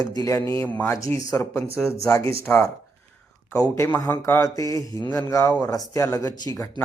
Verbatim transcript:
दिल्याने माजी सरपंच जागीच ठार. कवठे महांकाळ ते हिंगणगाव रस्त्यालगतची घटना.